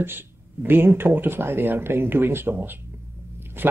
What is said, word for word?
being taught to fly the airplane, doing stores.